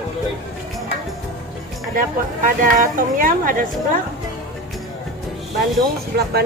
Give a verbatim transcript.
Ada ada tom yum, ada seblak Bandung, seblak Bandung.